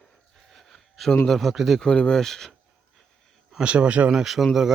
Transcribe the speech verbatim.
সুন্দর প্রাকৃতিক পরিবেশ, আশেপাশে অনেক সুন্দর